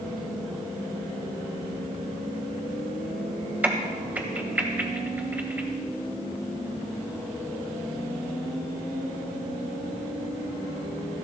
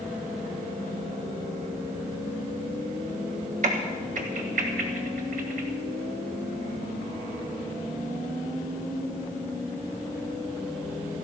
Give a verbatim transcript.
(no speech)